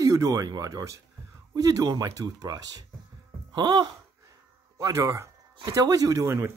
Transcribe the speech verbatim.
What are you doing, Rogers? What are you doing with my toothbrush? Huh? Roger, I said, what are you doing with